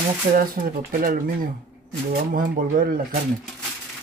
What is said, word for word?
unos pedazos de papel aluminio y lo vamos a envolver en la carne.